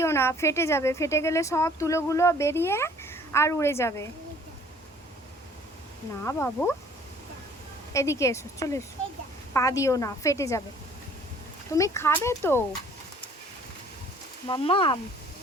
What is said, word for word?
না, ফেটে যাবে, ফেটে গেলে সব তুলোগুলো বেরিয়ে আর উড়ে যাবে। না বাবু, এদিকে এসো, চলে এসো। পা দিও না, ফেটে যাবে। তুমি খাবে তো মাম্মাম?